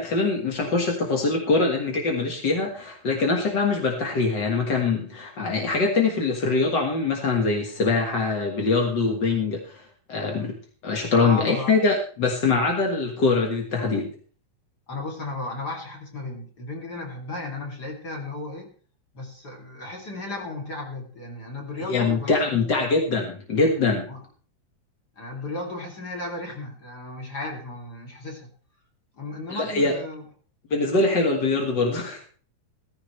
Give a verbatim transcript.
خلّينا مش هنخش في تفاصيل الكورة لإن كده، كده ما ليش فيها، لكن أنا بشكل عام مش بارتاح ليها، يعني ما كان ع حاجات تانية في ال في الرياضة عمومًا مثلًا زي السباحة، بلياردو، بينج، آمم، شطرنج، أي آه. حاجة بس ما عدا الكورة دي بالتحديد. أنا بُص، أنا ب أنا باعشق حاجة اسمها بينج، البينج دي أنا باحبها، يعني أنا مش لعيب فيها اللي هو إيه، بس باحس إن هي لعبة ممتعة بجد، يعني أنا هي بالرياضو ممتعة، باحس إن ممتعة جدًا، جدًا. آه، أنا بالرياضو باحس إن هي لعبة رخمة، أنا مش عارف ما مش حاسسها، إن إنما لأ، ال هي بالنسبة لي حلوة البلياردو برضه.